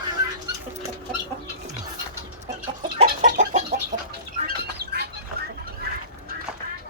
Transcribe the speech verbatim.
(no speech)